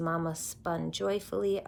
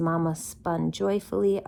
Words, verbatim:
Mama spun joyfully